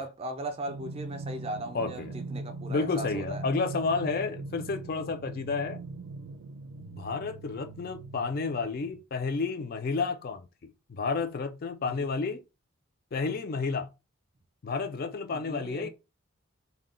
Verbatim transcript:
अब अगला सवाल पूछिए, मैं सही जा रहा हूँ, मुझे जीतने का पूरा बिल्कुल सही है। अगला सवाल है, फिर से थोड़ा सा पेचीदा है। भारत रत्न पाने वाली पहली महिला कौन थी? भारत रत्न पाने वाली पहली महिला, भारत रत्न पाने वाली है